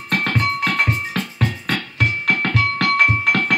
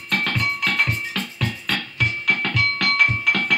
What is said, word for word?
(no speech)